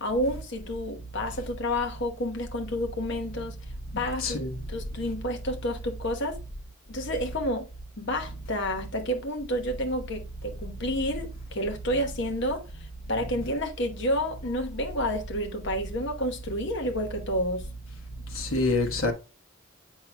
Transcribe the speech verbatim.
aún si tú vas a tu trabajo, cumples con tus documentos, pagas sí. tus, tus, tus impuestos, todas tus cosas. Entonces es como, basta, ¿hasta qué punto yo tengo que, que cumplir, que lo estoy haciendo, para que entiendas que yo no vengo a destruir tu país, vengo a construir al igual que todos? Sí, exacto.